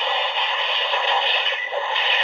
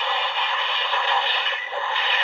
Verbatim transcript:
(no speech)